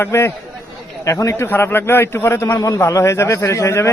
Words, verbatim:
লাগবে, এখন একটু খারাপ লাগলেও একটু পরে তোমার মন ভালো হয়ে যাবে, ফ্রেশ হয়ে যাবে।